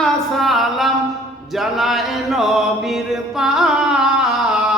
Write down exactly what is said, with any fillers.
সালাম জানায় নবীর পা